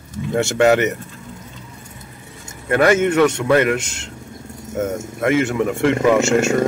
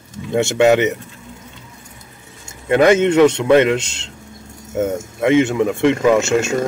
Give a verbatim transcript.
That's about it. And I use those tomatoes, uh, I use them in a food processor,